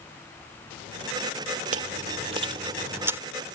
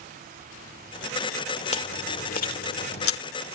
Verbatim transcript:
(no speech)